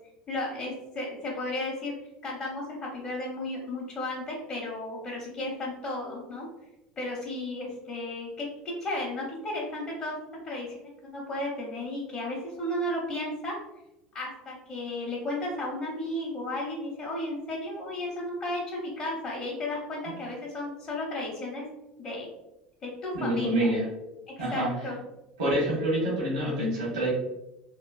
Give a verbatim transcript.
Lo es se se podría decir, cantamos el Happy Birthday muy mucho antes, pero pero si quieres están todos, ¿no? Pero sí, este, qué qué chévere, ¿no? Qué interesante todas estas tradiciones que uno puede tener y que a veces uno no lo piensa hasta que le cuentas a un amigo o alguien y dice: "Oye, ¿en serio? Oye, eso nunca he hecho en mi casa". Y ahí te das cuenta que a veces son solo tradiciones de de tu De tu familia. familia. Ajá. Exacto. Por ejemplo, ahorita poniéndome a pensar